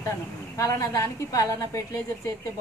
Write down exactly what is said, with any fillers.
పలానా దానికి పలానా ఫెర్టిలైజర్ చేస్తే